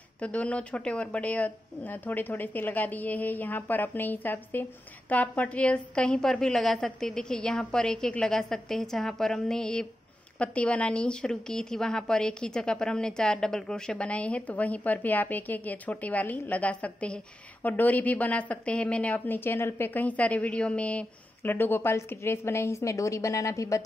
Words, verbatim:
तो दोनों छोटे और बड़े थोड़े थोड़े से लगा दिए हैं यहाँ पर अपने हिसाब से। तो आप मटेरियल्स कहीं पर भी लगा सकते हैं। देखिए यहाँ पर एक एक लगा सकते हैं। जहाँ पर हमने ये पत्ती बनानी शुरू की थी वहाँ पर एक ही जगह पर हमने चार डबल क्रोशे बनाए हैं, तो वहीं पर भी आप एक एक ये छोटी वाली लगा सकते हैं। और डोरी भी बना सकते हैं। मैंने अपने चैनल पे कई सारे वीडियो में लड्डू गोपाल की ड्रेस बनाई, इसमें डोरी बनाना भी बता